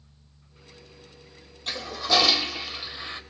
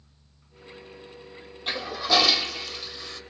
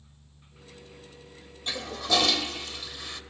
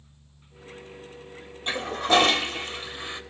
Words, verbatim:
(no speech)